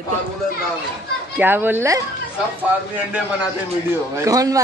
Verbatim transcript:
क्या बोल रहा है? सब फार्मी अंडे बनाते वीडियो। कौन